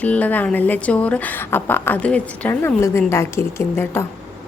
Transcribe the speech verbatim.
ഉള്ളതാണല്ലേ ചോറ്. അപ്പോൾ അത് വെച്ചിട്ടാണ് നമ്മളിത് ഉണ്ടാക്കിയിരിക്കുന്നത് കേട്ടോ.